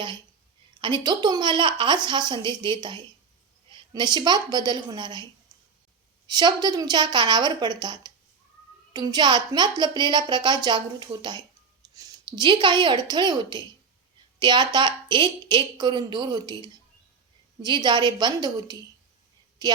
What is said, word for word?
आहे आणि तो तुम्हाला आज हा संदेश देत आहे. नशिबात बदल होणार आहे. शब्द तुमच्या कानावर पडतात. तुमच्या आत्म्यात लपलेला प्रकाश जागृत होत आहे. जे काही अडथळे होते ते आता एक एक करून दूर होतील. जी दारे बंद होती